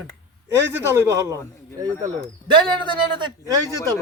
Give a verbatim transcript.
এই যে তালুই বাহল্লাম এই যে তালুই দেন এটা দেন এটা দেন এই যে তালুই